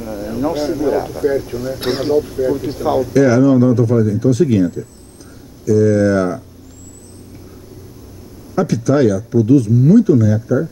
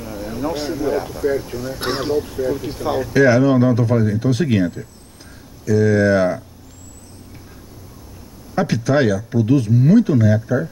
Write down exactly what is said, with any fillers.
Não segurava. Porque falta. É, não, não, estou falando. Então é o seguinte. É, a pitaia produz muito néctar.